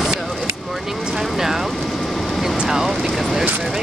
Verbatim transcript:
So it's morning time now. You can tell because they're serving.